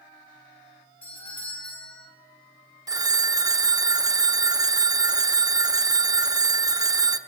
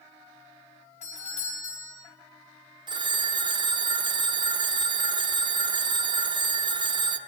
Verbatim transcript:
(no speech)